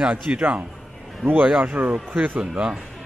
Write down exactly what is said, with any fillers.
下记账，如果要是亏损的，